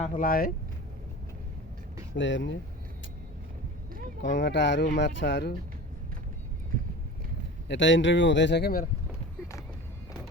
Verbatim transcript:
आफूलाई है हेर्ने कङ्गटाहरू माछाहरू। यता इन्टरभ्यू हुँदैछ क्या मेरो।